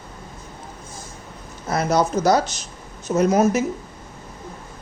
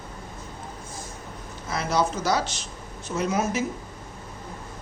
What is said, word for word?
And after that, so while mounting,